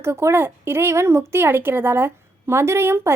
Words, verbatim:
கூட இறைவன் முக்தி அளிக்கிறதால மதுரையும்